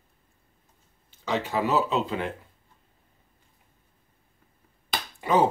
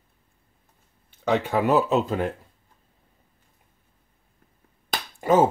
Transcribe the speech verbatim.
I cannot open it. Oh.